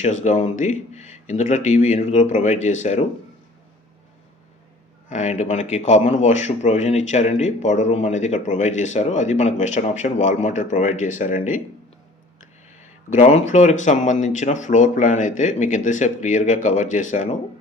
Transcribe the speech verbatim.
స్పేషియస్గా ఉంది. ఇందులో టీవీ యూనిట్ కూడా ప్రొవైడ్ చేశారు. అండ్ మనకి కామన్ వాష్రూమ్ ప్రొవిజన్ ఇచ్చారండి. పౌడర్ రూమ్ అనేది ఇక్కడ ప్రొవైడ్ చేశారు. అది మనకు western option wall mounted provide చేశారండి. గ్రౌండ్ ఫ్లోర్కి సంబంధించిన ఫ్లోర్ ప్లాన్ అయితే మీకు ఎంతసేపు క్లియర్గా కవర్ చేశాను.